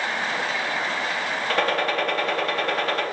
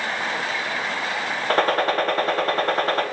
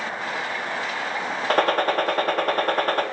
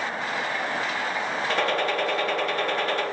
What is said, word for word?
(no speech)